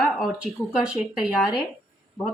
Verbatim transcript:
और चीकू का शेक तैयार है।